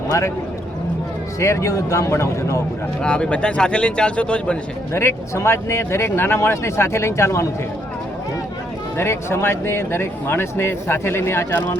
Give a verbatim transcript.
મારે શહેર જેવું ગામ બનાવવું છે નવાપુરા. હા, હવે બધા સાથે લઈને ચાલશો તો જ બનશે. દરેક સમાજને, દરેક નાના માણસને સાથે લઈને ચાલવાનું છે. દરેક સમાજને, દરેક માણસને સાથે લઈને આ ચાલવાનું